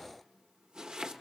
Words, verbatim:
(no speech)